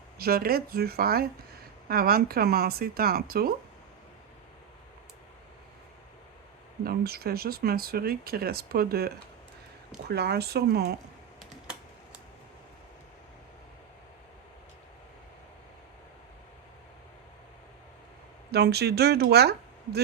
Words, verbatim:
j'aurais dû faire avant de commencer tantôt. Donc, je fais juste m'assurer qu'il ne reste pas de couleur sur mon Donc, j'ai deux doigts